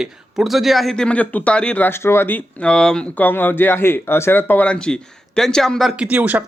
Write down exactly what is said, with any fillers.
पुढचं जे आहे ते म्हणजे तुतारी राष्ट्रवादी जे आहे शरद पवारांची, त्यांचे आमदार किती येऊ शकतात